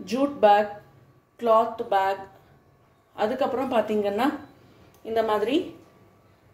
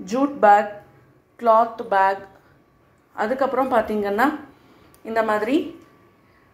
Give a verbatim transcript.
jute bag, cloth back, அதுக்கப்புறம் பார்த்திங்கன்னா இந்த மாதிரி